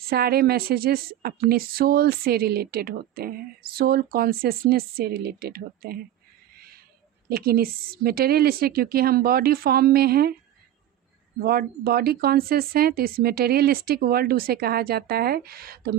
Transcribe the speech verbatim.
सारे मैसेजेस अपने सोल से रिलेटेड होते हैं, सोल कॉन्शियसनेस से रिलेटेड होते हैं। लेकिन इस मटेरियल से क्योंकि हम बॉडी फॉर्म में हैं, बॉडी कॉन्शियस हैं, तो इस मटेरियलिस्टिक वर्ल्ड उसे कहा जाता है। तो